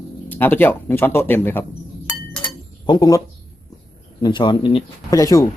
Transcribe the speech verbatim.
น้ำเต้าเจี้ยวหนึ่งช้อนโต๊ะเต็มเลยครับผงปรุงรสหนึ่งช้อนนิดๆพอใจชู